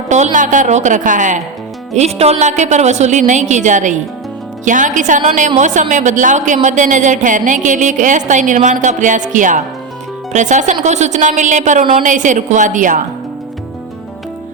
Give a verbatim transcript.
Toll नाका रोक रखा है। इस टोल नाके पर वसूली नहीं की जा रही। यहाँ किसानों ने मौसम में बदलाव के मद्देनजर ठहरने के लिए एक अस्थायी निर्माण का प्रयास किया। प्रशासन को सूचना मिलने पर उन्होंने इसे रुकवा दिया।